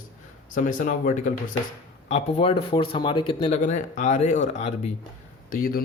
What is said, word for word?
Summation of vertical forces. Upward force हमारे कितने लग रहे हैं, आर ए और आर बी, तो ये दोनों